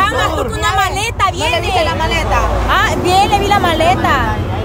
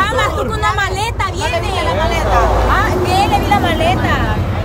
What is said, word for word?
Ah, más tú con una maleta viene. La maleta. Ah, bien, le vi la maleta.